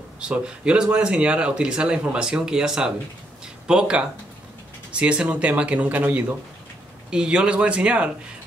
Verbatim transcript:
So, yo les voy a enseñar a utilizar la información que ya saben, poca si es en un tema que nunca han oído, y yo les voy a enseñar